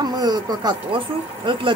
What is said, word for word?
Am căcat osul, îl